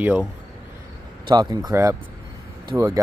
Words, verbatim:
Talking crap to a guy.